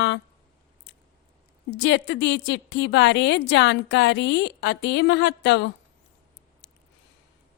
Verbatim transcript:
ਜਿੱਤ ਦੀ ਚਿੱਠੀ ਬਾਰੇ ਜਾਣਕਾਰੀ ਅਤੇ ਮਹੱਤਵ।